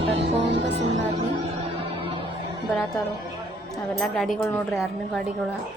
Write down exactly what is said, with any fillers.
ಕರ್ಕೊಂಡು ಸುಮ್ಮನಾದ್ವಿ ಬರತ್ತಾರೋ ಅವೆಲ್ಲ ಗಾಡಿಗಳು ನೋಡ್ರಿ ಆರ್ಮಿ ಗಾಡಿಗಳು